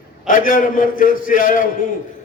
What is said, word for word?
अजर अमर देश से आया हूँ,